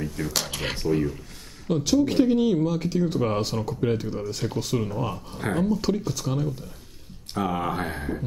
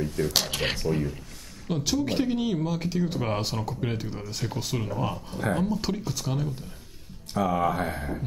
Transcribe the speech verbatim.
言ってるからね、そういう長期的にマーケティングとかそのコピーライティングとかで成功するのは、はい、あんまトリック使わないことじゃない。あ、はいはい、